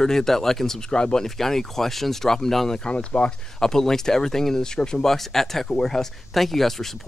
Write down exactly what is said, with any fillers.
sure to hit that like and subscribe button. If you got any questions, drop them down in the comments box. I'll put links to everything in the description box at Tackle Warehouse. Thank you guys for supporting.